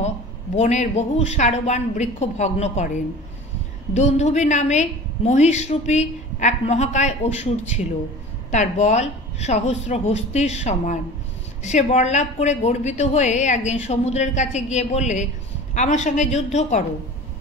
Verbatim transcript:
বনের বহু সারবান বৃক্ষ ভগ্ন করেন। দুন্ধুবি নামে মহিষরূপী এক মহাকায় অসুর ছিল। তার বল সহস্র হস্তির সমান। সে বরলাভ করে গর্বিত হয়ে একদিন সমুদ্রের কাছে গিয়ে বললে, আমার সঙ্গে যুদ্ধ করো।